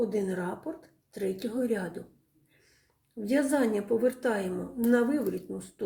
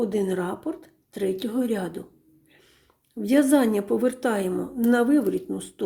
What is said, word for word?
один рапорт третього ряду. В'язання повертаємо на виворітну сторону.